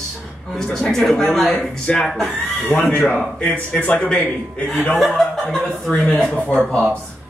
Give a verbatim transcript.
This doesn't of my life. Exactly. One drop. It's it's like a baby. If you don't want. I give it three minutes before it pops.